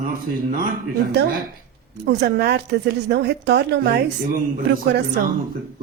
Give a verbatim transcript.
Então, os anartas, eles não retornam mais para o coração.